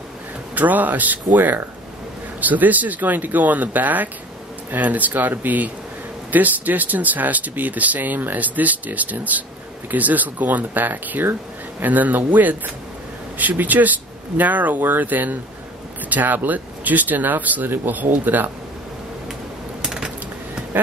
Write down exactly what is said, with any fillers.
Draw a square. So this is going to go on the back, and it's got to be, this distance has to be the same as this distance, because this will go on the back here, and then the width should be just narrower than the tablet, just enough so that it will hold it up.